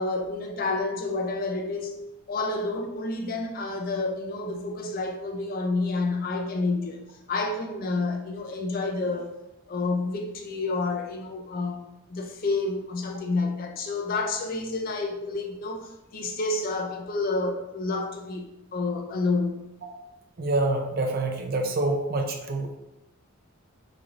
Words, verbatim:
uh, you know talents or whatever it is all alone, only then uh, the you know the focus light will be on me, and I can enjoy I can uh, you know enjoy the uh, victory, or you know uh, the fame or something like that. So that's the reason I believe, no, these days uh, people uh, love to be uh, alone. Yeah, definitely. That's so much true.